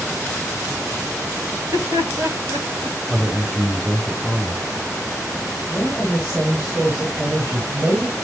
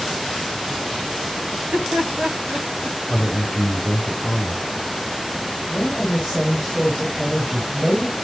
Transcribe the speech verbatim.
Other empty resort at home. One understands stores at home, maybe